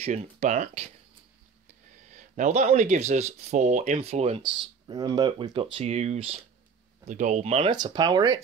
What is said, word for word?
back. Now that only gives us four influence. Remember, we've got to use the gold mana to power it.